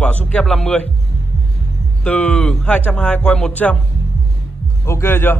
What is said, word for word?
quả xúc kép năm mươi từ hai trăm hai mươi coi một trăm. Ok chưa?